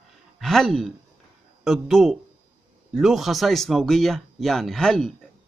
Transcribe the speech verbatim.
هل الضوء له خصائص موجية؟ يعني هل